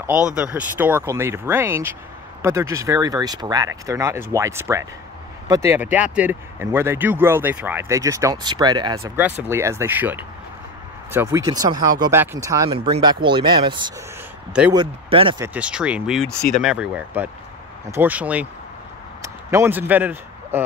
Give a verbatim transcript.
all of the historical native range, but they're just very, very sporadic. They're not as widespread. But they have adapted, and where they do grow, they thrive. They just don't spread as aggressively as they should. So if we can somehow go back in time and bring back woolly mammoths, they would benefit this tree, and we would see them everywhere. But unfortunately, no one's invented